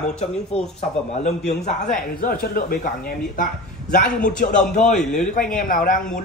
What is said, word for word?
Một trong những phô sản phẩm lông tiếng giá rẻ rất là chất lượng bên cạnh anh em hiện tại. Giá chỉ một triệu đồng thôi. Nếu các anh em nào đang muốn